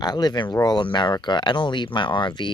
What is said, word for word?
I live in rural America. I don't leave my R V